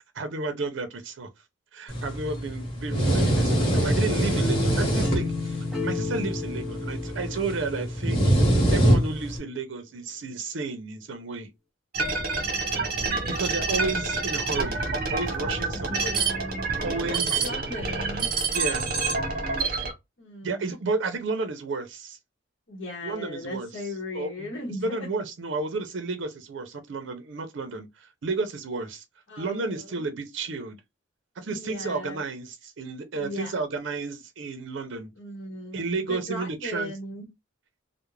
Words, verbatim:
I've never done that myself. I've never been been because I didn't live in Lagos. I didn't think my sister lives in Lagos, and I, t- I told her that I think everyone who lives in Lagos is insane in some way because they're always in a hurry, always rushing somewhere, always yeah, yeah. It's, but I think London is worse. Yeah, London is that's worse. So Oh, rude. is London worse? No, I was going to say Lagos is worse, not London. Not London. Lagos is worse. London is still a bit chilled. At least things are Yeah, organized in uh, things yeah. are organized in London. Mm. In But Lagos, even the trans. Brighton,